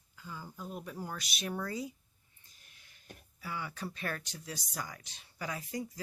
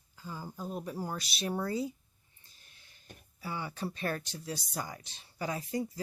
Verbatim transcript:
um, a little bit more shimmery uh, compared to this side. But I think this